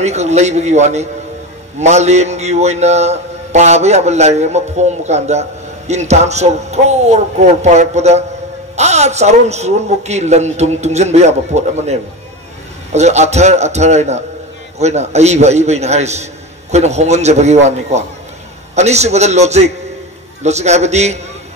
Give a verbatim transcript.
लेबगी वानी मालेम की ओइना पाबे याब लाइरे म फोम कांदा in terms of crore crore park pada ah sarun surun buki lan tum tungjen baya ba pot amane aja athar athar aina koina ai ba ai ba ina hais koina hongan je bagi wani ko ani se bada logic logic ai badi